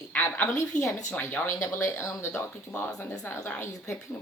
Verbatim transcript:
I, I believe he had mentioned like y'all ain't never let um the dog pick your balls and this and that other. I used to pet peanut